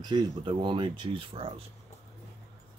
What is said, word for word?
cheese, but they won't eat cheese fries.